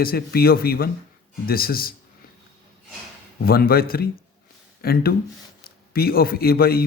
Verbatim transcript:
जैसे P of E one, this is one by three into P of A by E